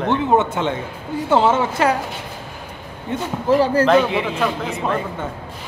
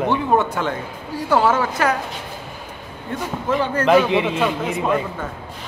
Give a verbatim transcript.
वो भी बहुत अच्छा लगेगा। ये तो हमारा बच्चा है, ये तो कोई बात नहीं, बहुत अच्छा लगता है, स्मार्ट बंदा है।